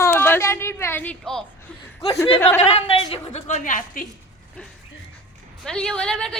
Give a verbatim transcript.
start and it and it off. कुछ भी बकरा अंग्रेजी को तो कौन आती? मैं ये बोला मैं